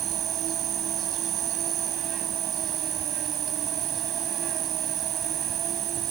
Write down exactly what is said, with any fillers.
(no speech)